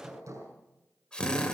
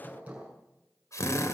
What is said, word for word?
(no speech)